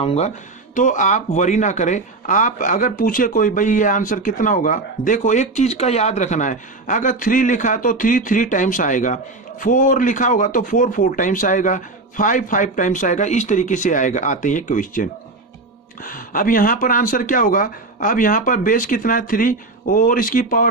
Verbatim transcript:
आऊँगा, तो आप वरी ना करें। आप अगर पूछे कोई भाई ये आंसर कितना होगा, देखो एक चीज का याद रखना है, अगर थ्री लिखा तो थ्री थ्री टाइम्स आएगा, फोर लिखा होगा तो फोर फोर टाइम्स आएगा, फाइव फाइव टाइम्स आएगा, इस तरीके से आएगा आते हैं क्वेश्चन। अब यहाँ पर आंसर क्या होगा, अब यहाँ पर बेस कितना है थ्री और इसकी पावर